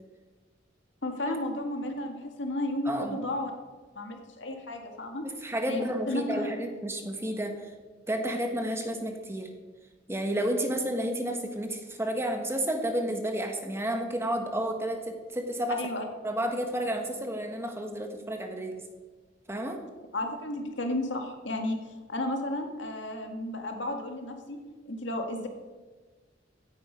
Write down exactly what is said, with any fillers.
هو فعلا الموضوع ممل، انا بحس ان انا يومي كله اه. ضاع وانا ما عملتش اي حاجه، فاهمه؟ بس حاجات يعني بقى كنت مفيدة ممكن. وحاجات مش مفيدة، بجد حاجات ملهاش لازمة كتير. يعني لو انت مثلا لقيتي نفسك في ان انت تتفرجي على مسلسل، ده بالنسبة لي احسن. يعني انا ممكن اقعد اه تلات ست, ست سبع ساعات ايوه ورا بعض كده اتفرج على مسلسل، ولا ان انا خلاص دلوقتي اتفرج على ريلز. فاهمة؟ على فكره انت بتتكلمي صح، يعني انا مثلا آم، بقعد اقول لنفسي انت لو ازاي